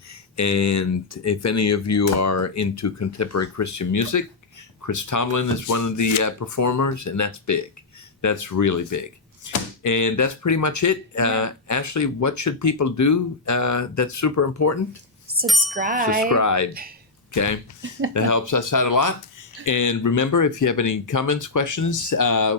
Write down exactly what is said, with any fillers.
And if any of you are into contemporary Christian music, Chris Tomlin is one of the uh, performers, and that's big. That's really big. And that's pretty much it. Uh, Ashley, what should people do uh, that's super important? Subscribe. Subscribe. Okay. That helps us out a lot. And remember, if you have any comments, questions, uh,